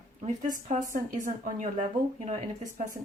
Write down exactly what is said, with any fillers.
And if this person isn't on your level, you know, and if this person